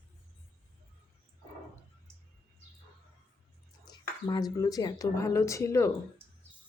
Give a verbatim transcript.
মাছগুলো যে এত ভালো ছিল।